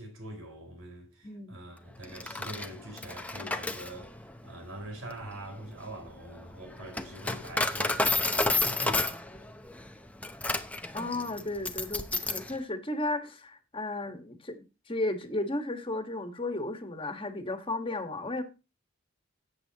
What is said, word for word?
些桌游，我们嗯呃大概十个人聚起来可以玩个呃狼人杀啊，或者阿瓦隆，然后还有就是哦，对对，都不错，确实这边儿，嗯、这这也也就是说，这种桌游什么的还比较方便玩儿，我也